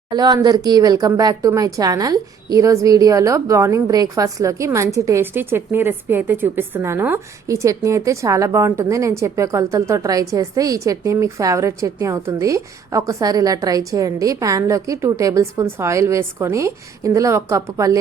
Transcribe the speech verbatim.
Hello అందరికీ welcome back to my channel. ఈరోజు వీడియోలో మార్నింగ్ బ్రేక్ఫాస్ట్లోకి మంచి టేస్టీ చట్నీ రెసిపీ అయితే చూపిస్తున్నాను. ఈ చట్నీ అయితే చాలా బాగుంటుంది. నేను చెప్పే కొలతలతో ట్రై చేస్తే ఈ చట్నీ మీకు ఫేవరెట్ చట్నీ అవుతుంది. ఒకసారి ఇలా ట్రై చేయండి. ప్యాన్లోకి టూ టేబుల్ స్పూన్స్ ఆయిల్ వేసుకొని ఇందులో ఒక కప్పు పల్లి